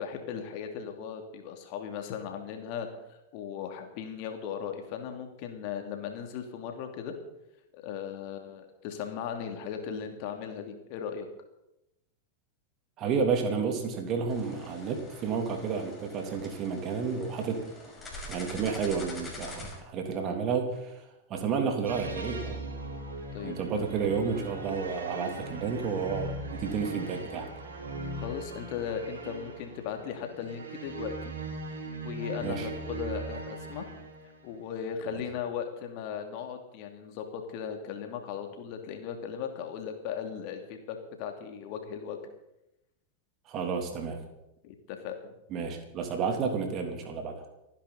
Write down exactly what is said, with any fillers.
باحب الحاجات اللي هو بيبقى صحابي مثلًا عاملينها وحابين ياخدوا آرائي، فأنا ممكن لمّا ننزل في مرّة كده آآ تسمعني الحاجات اللي أنت عاملها دي، إيه رأيك؟ حبيبي يا باشا، انا بص مسجلهم على النت في موقع كده، يعني بتنفع تسجل فيه مكان، وحاطط يعني كميه حلوه من الحاجات اللي انا اعملها. واتمنى اخد رايك، يا ريت اه. طيب نظبطه كده يوم ان شاء الله، وابعت لك اللينك و- وتديني الفيدباك بتاعك. خلاص، أنت أنت ممكن تبعت لي حتى اللينك دلوقتي وأنا ماشي. هادخل أسمع. وخلينا وقت ما نقعد يعني نظبط كده أكلمك على طول، هتلاقيني بكلمك أقول لك بقى ال- الفيدباك بتاعتي وجه لوجه. خلاص تمام. اتفقنا. ماشي، بس ابعت لك ونتقابل ان شاء الله بعدها.